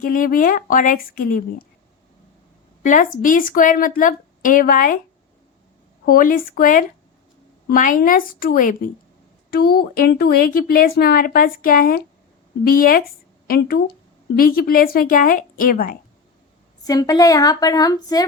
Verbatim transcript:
के लिए भी है और एक्स के लिए भी है। प्लस बी स्क्वायर मतलब ए Y whole square minus two A B. Two into ए की प्लेस में हमारे पास क्या है, बी एक्स इंटू बी की प्लेस में क्या है, ए वाई। सिंपल है, यहाँ पर हम सिर्फ